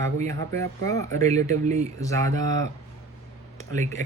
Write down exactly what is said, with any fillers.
आपको यहाँ पे आपका रिलेटिवली ज़्यादा लाइक